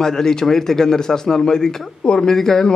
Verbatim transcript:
mahad celiyo jamaahirta Gunners Arsenal ma idinka war ma idinka